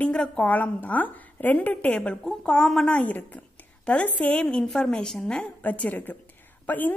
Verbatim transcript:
அப்படிங்கிற காலம் தான் ரெண்டு டேபிளுக்கும் காமனாக இருக்குது. அதாவது சேம் இன்ஃபர்மேஷனை வச்சிருக்கு. இப்போ